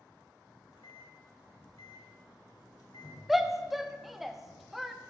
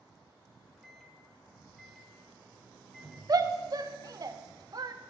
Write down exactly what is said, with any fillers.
Mister Penis, turn